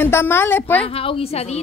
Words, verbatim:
En tamales, pues. Ajá, o guisadito.